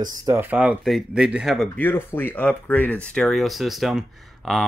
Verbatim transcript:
this stuff out. They they have a beautifully upgraded stereo system. Um,